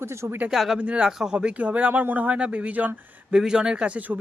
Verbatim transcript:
করছে ছবিটাকে আগামী দিনে রাখা হবে কি হবে না। আমার মনে হয় না বেবি জন বেবি জনের কাছে ছবি